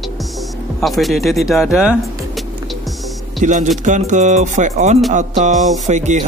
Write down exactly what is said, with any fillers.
A V D D tidak ada. Dilanjutkan ke V O N atau V G H.